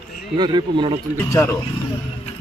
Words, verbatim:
ఇంకా రేపు నడుతుంది ఇచ్చారు.